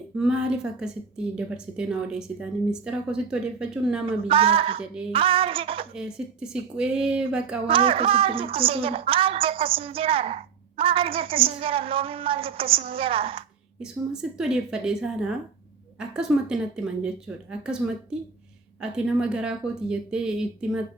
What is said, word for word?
maaliif akkasitti dabarsitee na odeessitan mistira ko sitti odeeffachuun nama biyyaatti jedhee sitti siqee bakka waan akkasitti natti maal jette sinjiran maal jette sinjiran loomi maal jette sinjiran isuma sitti odeeffadhe sana akkasumatti natti man jechuudha akkasumatti ati nama garaa kooti jettee itti